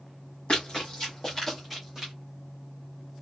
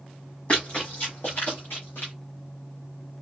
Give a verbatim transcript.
(no speech)